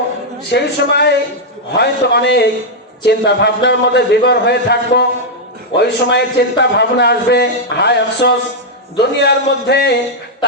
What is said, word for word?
সেই সময় হয়তো অনেক চিন্তা ভাবনার মধ্যে বিভোর হয়ে থাকবো। ওই সময় চিন্তা ভাবনা আসবে, হায় আফসোস দুনিয়ার মধ্যে